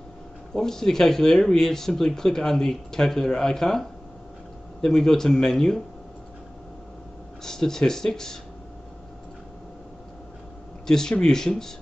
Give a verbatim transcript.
Over to the calculator, we simply click on the calculator icon. Then we go to Menu, Statistics, Distributions,